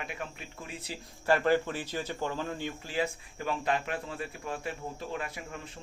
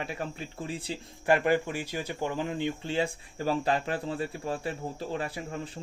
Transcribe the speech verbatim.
পার্টে কমপ্লিট করিয়েছি। তারপরে পড়িয়েছি হচ্ছে পরমাণু নিউক্লিয়াস এবং তারপরে তোমাদেরকে পদার্থের ভৌত ও রাসায়নিক ধর্ম